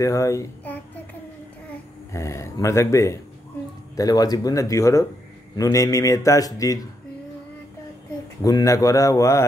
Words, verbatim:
হয় হ্যাঁ মনে থাকবে তাহলে ওয়াজিব গুন্না দুই হরফ নুনে মিমে তাশদিদ গুন্না করা ওয়া